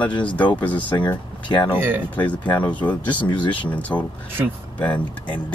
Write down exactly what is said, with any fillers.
Legend is dope as a singer, piano. Yeah. He plays the piano as well. Just a musician in total. Truth. And and